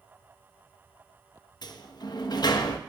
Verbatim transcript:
(no speech)